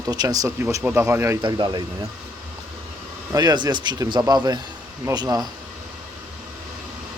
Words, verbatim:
to częstotliwość podawania i tak dalej, no nie? No jest, jest przy tym zabawy, można